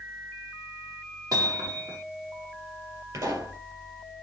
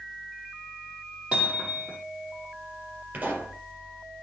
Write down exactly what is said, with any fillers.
(no speech)